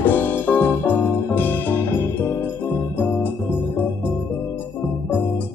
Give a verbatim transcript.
(no speech)